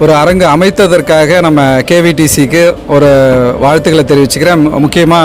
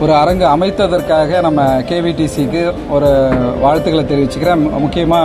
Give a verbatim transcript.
ஒரு அரங்கு அமைத்ததற்காக நம்ம கேவிடிசிக்கு ஒரு வாழ்த்துக்களை தெரிவிச்சுக்கிறேன். முக்கியமாக